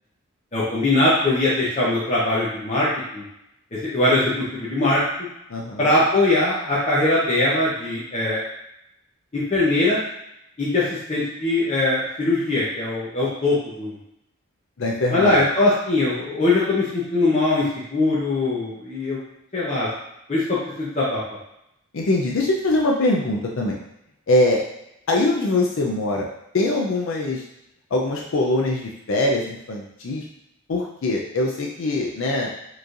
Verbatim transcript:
É o combinado que eu ia deixar o meu trabalho de marketing, esse eu era executivo de marketing, Aham. pra apoiar a carreira dela de, eh, enfermeira e de assistente de, eh, cirurgia, que é o é o topo do Da mas enfermagem. ah, então assim, eu hoje eu tô me sentindo mal, inseguro e eu sei lá, por isso que eu preciso desabafar. Entendi. Deixa eu te fazer uma pergunta também. Eh, aí onde você mora, tem algumas algumas colônias de férias infantis? Porque eu sei que, né,